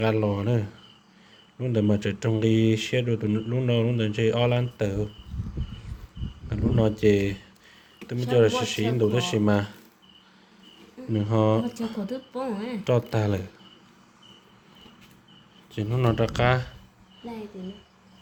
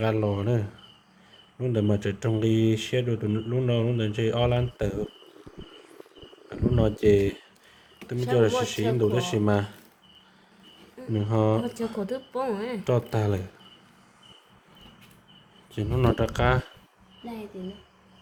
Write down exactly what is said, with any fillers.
gà lò nữa luôn để mà chơi trong cái xe rồi tụi lúc nào luôn để chơi online tự lúc nào chơi tôi mới cho là xí xí đủ đất xí mà mình họ cho ta lại chỉ nó nó ra cá